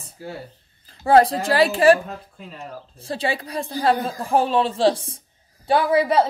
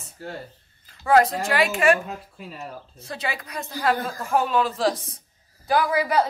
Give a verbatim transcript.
That's good. Right, so now Jacob... We'll, we'll have to clean that up too. So Jacob has to have the whole lot of this. Don't worry about the